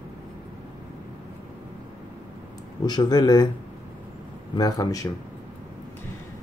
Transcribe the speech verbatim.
הוא שווה ל-מאה וחמישים.